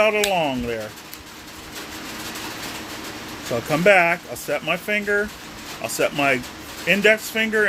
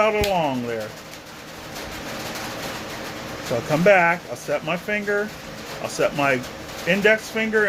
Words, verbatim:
out along there. So I'll come back, I'll set my finger, I'll set my index finger